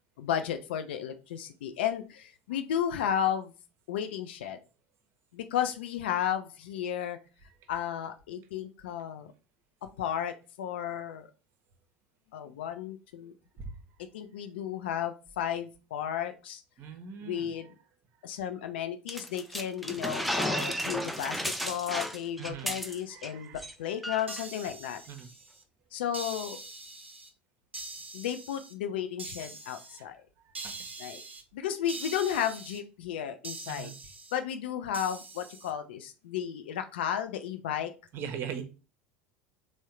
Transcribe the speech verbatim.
budget for the electricity. And we do have waiting shed because we have here, uh, I think, uh, a park for uh, one, two, I think we do have five parks Mm. with some amenities. They can, you know, do basketball, table Mm-hmm. tennis, and b- playground, something like that. Mm-hmm. So they put the waiting shed outside, Okay. right? Because we, we don't have jeep here inside, Mm-hmm. but we do have what you call this, the Rakal, the e-bike. Yeah, yeah, yeah.